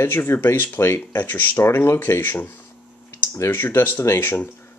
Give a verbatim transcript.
edge of your base plate at your starting location. There's your destination.